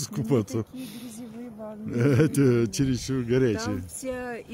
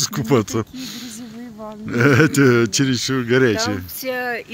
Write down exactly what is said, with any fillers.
Купаться. Такие грязевые волны. Это чересчур горячие.